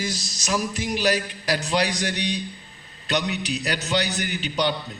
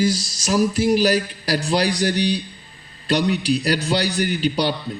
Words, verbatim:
is something like advisory committee, advisory department.